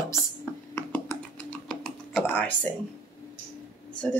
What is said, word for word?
of icing. So